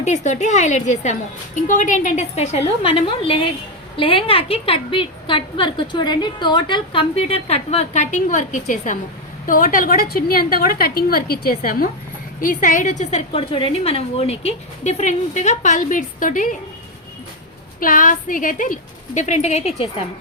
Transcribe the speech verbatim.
బూటీస్ తోటి హైలైట్ చేసాము. ఇంకొకటి ఏంటంటే స్పెషల్, మనము లెహె లెహెంగాకి కట్ బీ కట్ వర్క్ చూడండి, total computer cut work cutting work ఇచ్చేసాము. Total కూడా చున్నీ అంతా కూడా కటింగ్ వర్క్ ఇచ్చేసాము. ఈ సైడ్ వచ్చేసరికి కూడా చూడండి, మనం ఓణికి డిఫరెంట్ గా పల్ బీడ్స్ తోటి క్లాసీగా అయితే డిఫరెంట్ గా అయితే ఇచ్చేసాము.